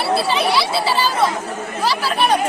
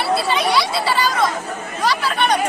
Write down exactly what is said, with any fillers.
ಹೇಳ್ತಿದ್ದಾರೆ ಅವರು